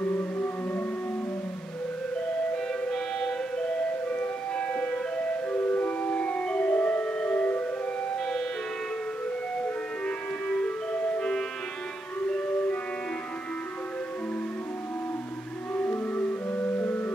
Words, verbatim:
(no speech)